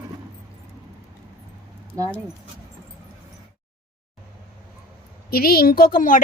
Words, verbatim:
ఇది ఇంకొక మోడల్.